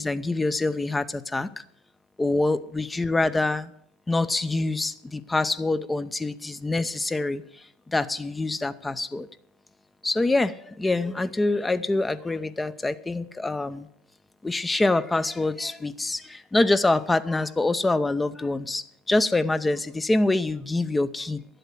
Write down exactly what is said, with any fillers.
and give yourself a heart attack? Or would you rather not use the password until it is necessary that you use that password? So yeah, yeah, I do I do agree with that. I think um we should share our passwords with not just our partners but also our loved ones. Just for emergency. The same way you give your key